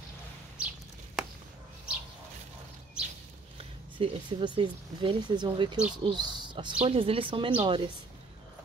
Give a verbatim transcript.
Se, se vocês verem, vocês vão ver que os, os, as folhas deles são menores.